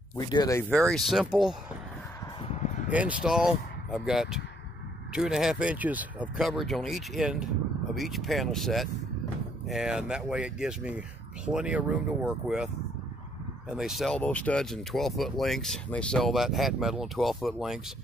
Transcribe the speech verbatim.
We did a very simple install. I've got two and a half inches of coverage on each end of each panel set, and that way it gives me plenty of room to work with. And they sell those studs in twelve foot lengths, and they sell that hat metal in twelve foot lengths.